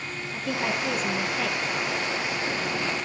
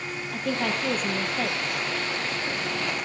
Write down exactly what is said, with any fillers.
I think I frozen your face.